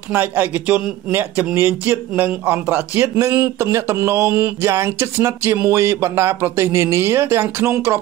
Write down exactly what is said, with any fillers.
ផ្នែកឯកជនអ្នកជំនាញជាតិនិងអន្តរជាតិនិងទំនាក់ទំនងយ៉ាងជិតស្និទ្ធជាមួយបណ្ដាប្រទេសនានាទាំងក្នុងក្រប